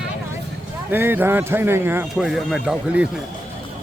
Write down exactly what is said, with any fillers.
นี่ทางไทยနိုင်ငံအဖွဲ့ရဲ့အမတောက်ကလေးနဲ့